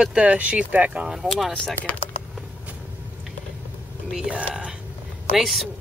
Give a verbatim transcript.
put the sheath back on. Hold on a second. Let me, uh, nice